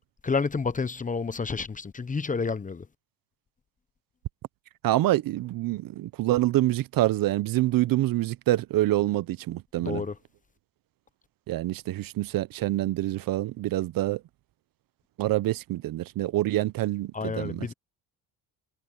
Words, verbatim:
Klarnetin batı enstrümanı olmasına şaşırmıştım. Çünkü hiç öyle gelmiyordu. Ha, ama e, m- kullanıldığı müzik tarzı yani bizim duyduğumuz müzikler öyle olmadığı için muhtemelen. Doğru. Yani işte Hüsnü Sen- Şenlendirici falan biraz daha arabesk mi denir? Ne oryantal de Aynen öyle. Bir denmez.